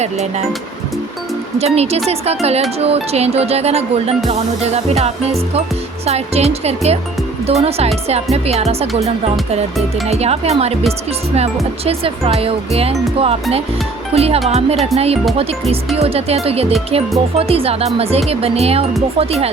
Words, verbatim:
कर लेना है। जब नीचे से इसका कलर जो चेंज हो जाएगा ना, गोल्डन ब्राउन हो जाएगा, फिर आपने इसको साइड चेंज करके दोनों साइड से आपने प्यारा सा गोल्डन ब्राउन कलर दे देना है। यहाँ पे हमारे बिस्किट्स में वो अच्छे से फ्राई हो गए हैं। इनको आपने खुली हवा में रखना है, ये बहुत ही क्रिस्पी हो जाते हैं। तो ये देखिए बहुत ही ज़्यादा मज़े के बने हैं और बहुत ही